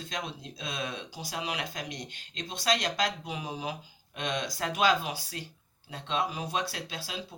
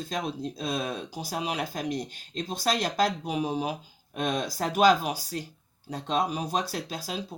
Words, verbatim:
faire euh, concernant la famille. Et pour ça, il n'y a pas de bon moment. Euh, ça doit avancer, d'accord? Mais on voit que cette personne, pour